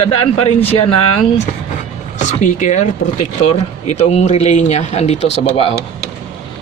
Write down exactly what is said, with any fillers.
Dadaan pa rin siya ng speaker protector. Itong relay niya andito sa baba, oh.